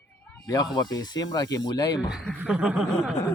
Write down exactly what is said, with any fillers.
بياخو با پیسیم را که مولییم